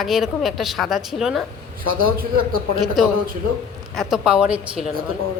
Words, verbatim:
আগে এরকম একটা সাদা ছিল না, সাদাও ছিল একটা পরে একটা কালোও ছিল, এত পাওয়ারের ছিল না।